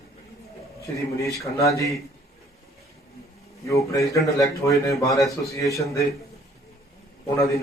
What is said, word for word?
श्री मनीष खन्ना जी जो president elect होए ने बार एसोसीएशन दे, उन्हां दी